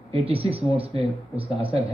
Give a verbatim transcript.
छियासी वोल्ट्स पे उसका असर है।